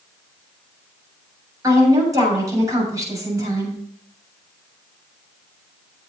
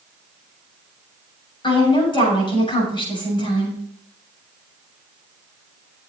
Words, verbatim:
I have no doubt I can accomplish this in time.